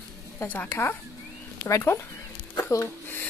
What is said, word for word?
There's our car. The red one. Cool.